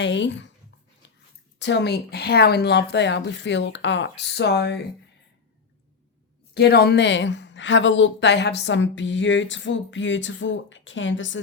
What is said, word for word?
me tell me how in love they are with Feel Look Art. So get on there, have a look. They have some beautiful, beautiful canvases.